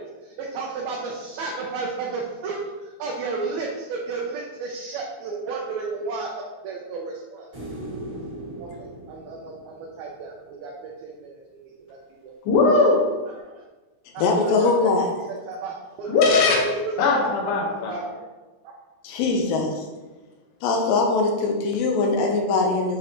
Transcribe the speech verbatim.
It talks about the sacrifice of the fruit of your lips. If your lips is shut, you're wondering why there's no response. Okay, I'm, I'm, I'm going to type down. We got fifteen minutes. We need to let people. Woo! That's the whole God. Jesus. Apostle, I want to talk to you and everybody in the